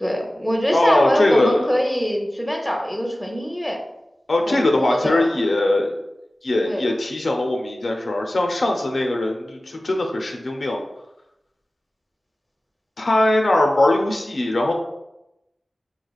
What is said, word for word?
对，我觉得下哦，回我们这个可以随便找一个纯音乐，哦，这个的话，然后或其实者也也也对提醒了我们一件事儿，像上次那个人就就真的很神经病，他在那儿玩游戏，然后